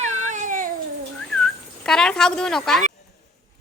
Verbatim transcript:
कराळ खाऊक देऊ नका.